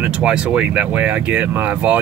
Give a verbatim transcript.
twice a week. That way I get my volume